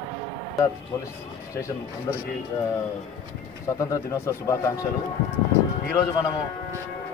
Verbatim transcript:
Police station అందరికీ స్వతంత్ర దినోత్సవ శుభాకాంక్షలు. ఈరోజు మనము